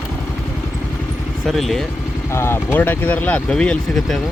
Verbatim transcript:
Sir ಇಲ್ಲಿ board ಹಾಕಿದಾರಲ್ಲ, ಗವಿ ಎಲ್ಲಿ ಸಿಗುತ್ತೆ ಅದು?